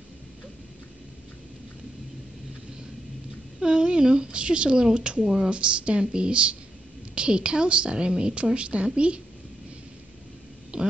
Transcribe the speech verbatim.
Well, you know, it's just a little tour of Stampy's cake house that I made for Stampy.